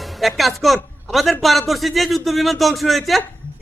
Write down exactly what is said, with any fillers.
এক কাজ কর, আমাদের ভারতবর্ষে যে যুদ্ধ বিমান ধ্বংস হয়েছে